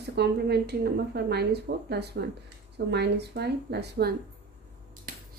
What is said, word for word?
It's a complementary number for minus four plus one. So minus five plus one.